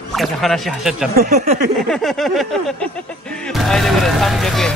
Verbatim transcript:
話はしゃっちゃってはい、ということでさんびゃくえん